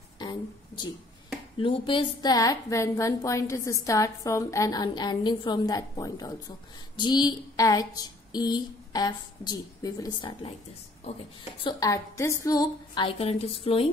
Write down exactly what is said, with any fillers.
and G. Loop is that when one point is start from and ending from that point also. G, H, E, F, G. We will start like this. Okay. So at this loop, I current is flowing.